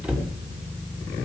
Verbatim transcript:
(no speech)